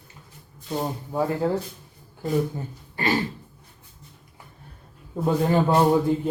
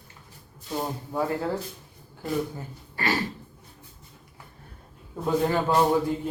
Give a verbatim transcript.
તો વાડી કરે ખેડૂતને એ બધાના ભાવ વધી ગયા.